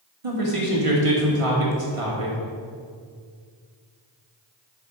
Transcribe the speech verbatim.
Conversation drifted from topic to topic.